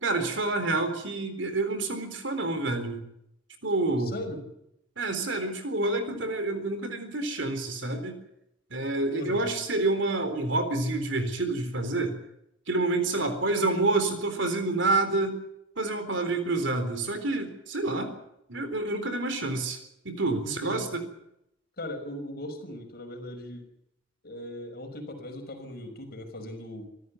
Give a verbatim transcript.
Cara, te falar a real que eu não sou muito fã, não, velho. Tipo, Sério? é sério, tipo, o rolê que eu também, eu, eu nunca dei muita chance, sabe? É, eu acho que Aham. seria uma, um hobbyzinho divertido de fazer. Aquele momento, sei lá, pós-almoço, tô fazendo nada, fazer uma palavrinha cruzada. Só que, sei lá, eu, eu, eu nunca dei uma chance. E tu, você gosta? Cara, eu gosto muito. Na verdade, é, há um tempo atrás eu estava no YouTube, né, fazendo.